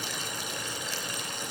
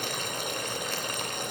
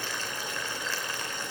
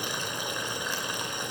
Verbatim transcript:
(no speech)